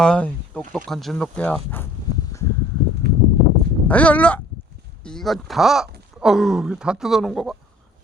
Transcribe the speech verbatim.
아이, 똑똑한 진돗개야. 아이, 얼라! 이거 다, 어우, 다 뜯어놓은 거 봐.